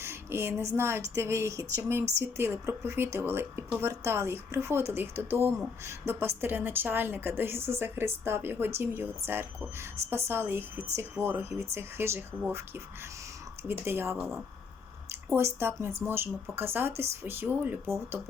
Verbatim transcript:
і не знають, де вихід, щоб ми їм світили, проповідували і повертали їх, приводили їх додому, до пастиря-начальника, до Ісуса Христа, в Його дім, в Його церкву, спасали їх від цих ворогів, від цих хижих вовків, від диявола. Ось так ми зможемо показати свою любов до